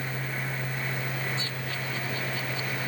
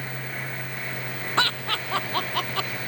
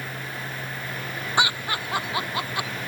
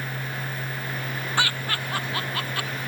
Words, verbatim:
(no speech)